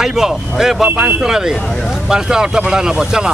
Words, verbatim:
आइब ए पाँच टका दे पाँच टका अटो भड़ा नब चल